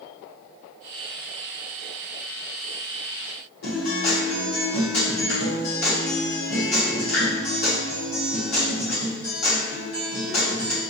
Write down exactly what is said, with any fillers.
(no speech)